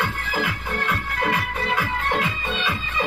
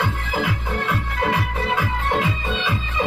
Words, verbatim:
(no speech)